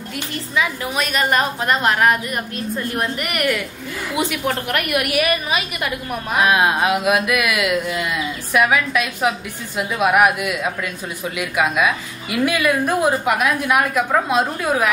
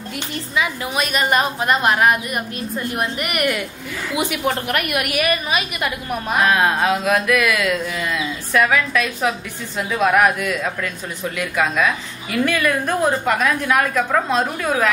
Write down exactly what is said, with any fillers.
டிசீஸ்னா நோய்கள்லாம் அப்பதான் வராது அப்படின்னு சொல்லி வந்து ஊசி போட்டுக்கிறோம். இது ஒரு ஏழு நோய்க்கு தடுக்குமாமா. அவங்க வந்து செவன் டைப்ஸ் ஆஃப் டிசீஸ் வந்து வராது அப்படின்னு சொல்லி சொல்லியிருக்காங்க. இன்னிலிருந்து ஒரு பதினஞ்சு நாளைக்கு அப்புறம் மறுபடியும் ஒரு